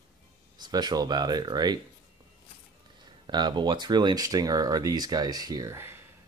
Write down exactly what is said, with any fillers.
special about it, right? Uh, but what's really interesting are, are these guys here.